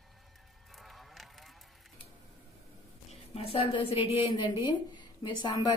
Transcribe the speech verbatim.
Masala dosa ready అయిందండి. మీరు సాంబార్